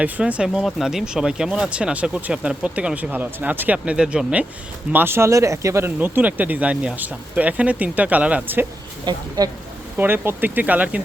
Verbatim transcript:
Hi friends, আমি মোহাম্মদ নাদিম। সবাই কেমন আছেন? আশা করছি আপনারা প্রত্যেকে অনেক ভালো আছেন। আজকে আপনাদের জন্য মাশালের একেবারে নতুন একটা ডিজাইন নিয়ে আসলাম। তো এখানে তিনটা কালার আছে, এক এক করে প্রত্যেকটি কালার কিন্তু